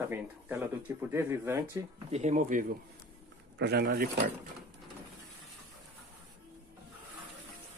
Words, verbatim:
Tá vendo? Tela do tipo deslizante e removível para janela de quarto.